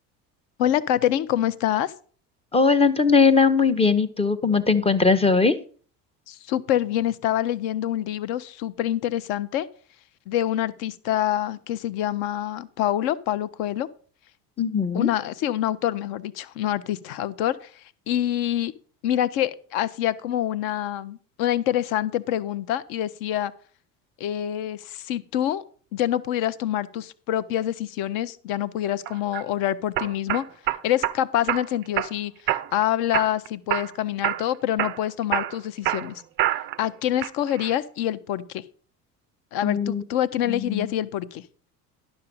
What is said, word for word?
Hola, Katherine, ¿cómo estás? Hola Antonella, muy bien. ¿Y tú cómo te encuentras hoy? Súper bien, estaba leyendo un libro súper interesante de un artista que se llama Paulo, Paulo Coelho, Ujú. una, sí, un autor, mejor dicho, no artista, autor. Y mira que hacía como una, una interesante pregunta y decía, eh, si tú ya no pudieras tomar tus propias decisiones, ya no pudieras como obrar por ti mismo, eres capaz en el sentido, si hablas, si puedes caminar, todo, pero no puedes tomar tus decisiones. ¿A quién escogerías y el por qué? A ver, ¿tú, Mm, tú a quién elegirías y el por qué?